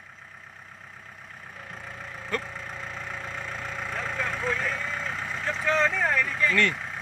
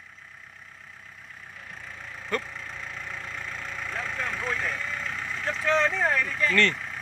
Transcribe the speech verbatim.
ปึ๊บแล้วเจอโปรยเนี่ยจะเจอนี่ไงนี่แกนี่